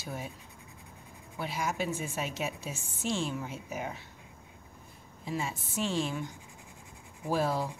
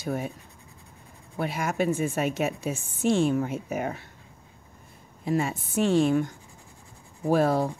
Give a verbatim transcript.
to it, what happens is I get this seam right there. And that seam will